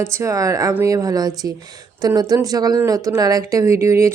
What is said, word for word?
আছো আর আমিও ভালো আছি। তো নতুন সকালে নতুন আর একটা ভিডিও নিয়ে